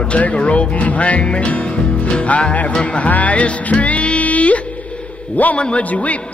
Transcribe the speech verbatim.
Take a rope and hang me high from the highest tree. Woman, would you weep